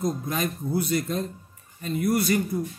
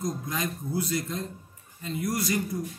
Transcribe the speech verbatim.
को ब्राइब को घूस देकर एंड यूज हिम टू